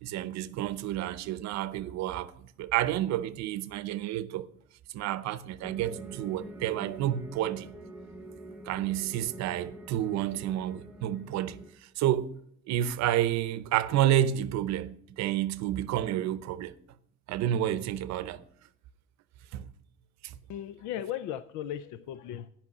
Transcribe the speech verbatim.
is um, disgruntled and she was not happy with what happened. But at the end of the day, it's my generator, it's my apartment. I get to do whatever. Nobody can insist that I do one thing one way. Nobody. So if I acknowledge the problem, then it will become a real problem. I don't know what you think about that. Yeah, when you acknowledge the problem,